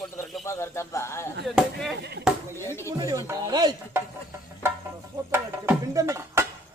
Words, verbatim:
சும்மா கருத்தப்பா பிண்டமே